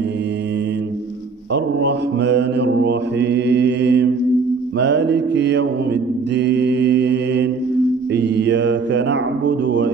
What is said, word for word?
الرحمن الرحيم مالك يوم الدين إياك نعبد